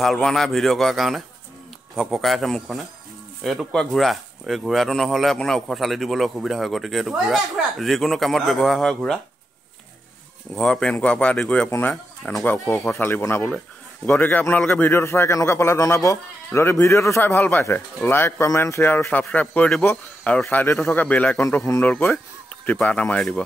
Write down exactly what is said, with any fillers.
ভাল পোৱা নাই ভিডিঅ' কৰাৰ কাৰণে ফক পকাই আছে মুখখনে এইটো কোৱা ঘোঁৰা এই ঘোঁৰাটো নহ'লে আপোনাৰ ওখ চালি দিবলৈ অসুবিধা হয় গতিকে এইটো ঘোঁৰা যিকোনো কামত ব্যৱহাৰ হয় ঘোঁৰা ঘৰ পেইণ্ট কৰাৰ পৰা আদি কৰি আপোনাৰ এনেকুৱা ওখ ওখ চালি বনাবলৈ গতিকে আপোনালোকে ভিডিঅ'টো চাই কেনেকুৱা পালে জনাব যদি ভিডিঅ'টো চাই ভাল পাইছে লাইক কমেণ্ট শ্বেয়াৰ আৰু ছাবস্ক্ৰাইব কৰি দিব আৰু ছাইডতে থকা বেল আইকনটো সুন্দৰকৈ টিপা এটা মাৰি দিব